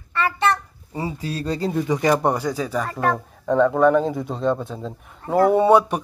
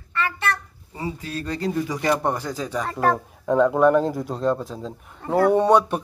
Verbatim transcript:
Atok. Endi kowe iki nduduhke apa sik cek cah? Lho, anakku lanang iki nduduhke apa janten? Lumut